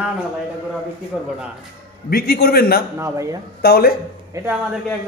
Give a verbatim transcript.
না না ভাই, এটা গরু বিক্রি করব না। বিক্রি করবেন না? না ভাইয়া। তাহলে এটা আমাদেরকে